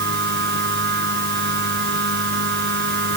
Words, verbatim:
(no speech)